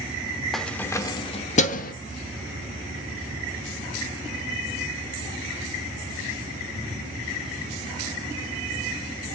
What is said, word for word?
(no speech)